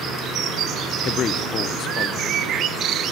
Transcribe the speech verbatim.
Debris falls.